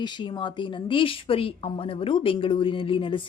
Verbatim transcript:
ಶ್ರೀಮಾತೆ ನಂದೀಶ್ವರಿ ಅಮ್ಮನವರು ಬೆಂಗಳೂರಿನಲ್ಲಿ ನೆಲೆಸಿ